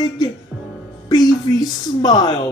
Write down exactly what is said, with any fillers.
big, beefy smile.